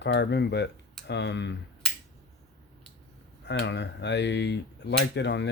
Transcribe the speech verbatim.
carbon, but um, I don't know. I liked it on this.